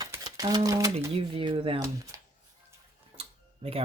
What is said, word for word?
How do you view them?